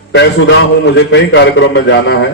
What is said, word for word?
तयशुदा हूँ, मुझे कई कार्यक्रम में जाना है।